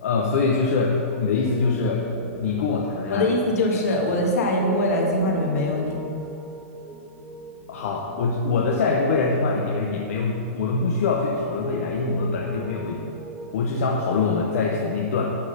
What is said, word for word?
呃，所以就是你的意思就是你跟我谈恋爱。我的意思就是，我的下一步未来计划里面没有你。好，我我的下一步未来计划里面也没有你，我们不需要去讨论未来，因为我们本来就没有未来。我只想讨论我们在一起的那段